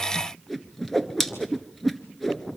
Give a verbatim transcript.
(no speech)